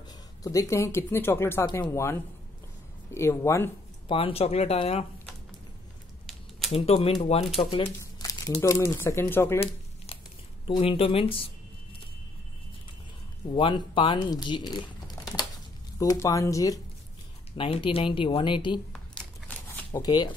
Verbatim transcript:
तो देखते हैं कितने चॉकलेट्स आते हैं। वन ये वन पांच चॉकलेट आया, हिंटो mint one chocolate, हिंटो mint second chocolate, to हिंटो mints, one पान जी टू पान जीर, ninety ninety one eighty. Okay